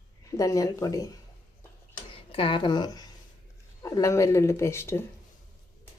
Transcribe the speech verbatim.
ధనియాల పొడి, కారము, అల్లం వెల్లుల్లి పేస్టు,